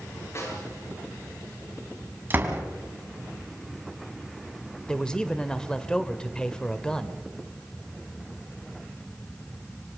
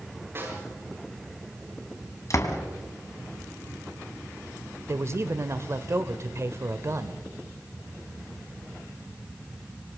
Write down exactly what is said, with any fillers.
There was even enough left over to pay for a gun.